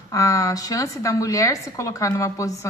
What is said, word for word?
A chance da mulher se colocar numa posição